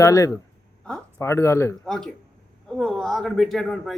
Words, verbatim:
కాలేదు, పాడు కాలేదు. ఓకే, అక్కడ పెట్టేటువంటి